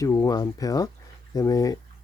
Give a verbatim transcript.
십오 앰페어, 그 다음에